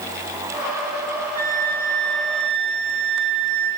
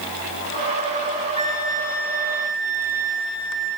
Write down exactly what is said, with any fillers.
(no speech)